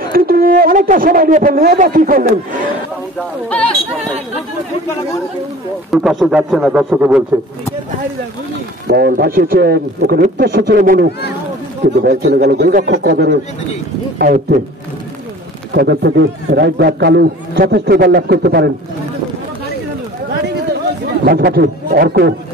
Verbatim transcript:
কিন্তু অনেকটা সময় নিয়ে ফেললেন, এটা কি করলেন? পাশে যাচ্ছে না, দর্শকে বলছে বল ভাসিয়েছেন, ওখানে উদ্দেশ্য ছিল মনু, কিন্তু বল চলে গেল গোলরক্ষক কদরের আয়ত্তে। কদর থেকে রাইট ব্যাক কালু যথেষ্ট বল লাভ করতে পারেন। মাঝমাঠে অর্ক